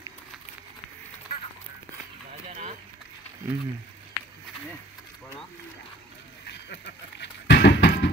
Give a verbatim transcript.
Mm-hmm.